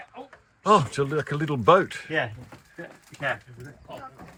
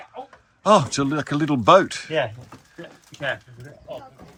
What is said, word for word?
Oh, it's a, like a little boat. Yeah. Yeah.